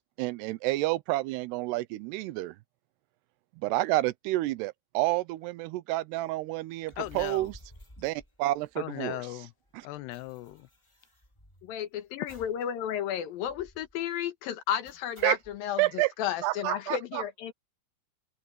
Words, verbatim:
and and A O probably ain't gonna like it neither. But I got a theory that all the women who got down on one knee and proposed, oh, no. they ain't filing for oh, divorce. No. Oh no. Wait, the theory, wait, wait, wait, wait, wait. What was the theory? Because I just heard Doctor Mel discussed and I couldn't hear any.